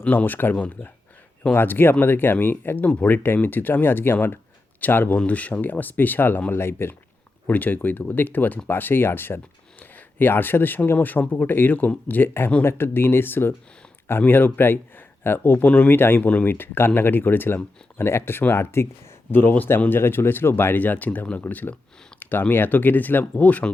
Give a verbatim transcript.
নমস্কার বন্ধুরা, এবং আজকে আপনাদেরকে আমি একদম ভোরের টাইমের চিত্র আমি আজকে আমার চার বন্ধুর সঙ্গে আমার স্পেশাল আমার লাইফের পরিচয় করে দেবো। দেখতে পাচ্ছেন পাশেই আরশাদ। এই আরশাদের সঙ্গে আমার সম্পর্কটা এইরকম যে এমন একটা দিন এসেছিলো, আমি আরও প্রায় ও পনেরো মিনিট আমি পনেরো মিনিট কান্নাকাটি করেছিলাম। মানে একটা সময় আর্থিক দুরবস্থা এমন জায়গায় চলেছিল, বাইরে যাওয়ার চিন্তাভাবনা করেছিল। তো আমি এত কেটেছিলাম, ও